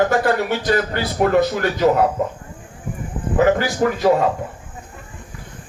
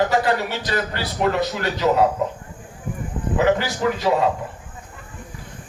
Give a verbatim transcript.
Nataka nimwite principal wa shule njoo hapa. Bwana principal njoo hapa.